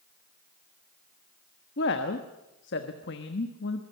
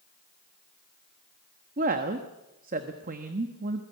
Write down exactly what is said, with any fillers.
"Well," said the Queen, with